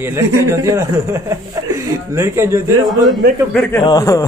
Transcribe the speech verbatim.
ये लड़कियां जो होती है ना लड़कियां जो होती है मेकअप करके